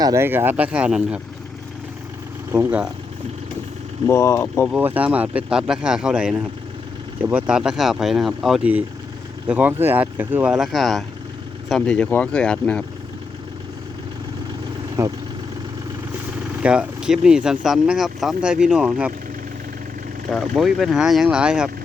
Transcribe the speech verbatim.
ได้กับอัตราคานั้นครับผมก็บ่บ่สามารถไปตัดราคาเข้าใดนะครับจะบ่ตัดราคาไผนะครับเอาที่เจ้าของเคยอัดก็คือว่าราคาซ้ำที่เจ้าของเคยอัดนะครับครับก็คลิปนี้สั้นๆนะครับตามไทยพี่น้องครับก็บ่มีปัญหาหยังหลายครับ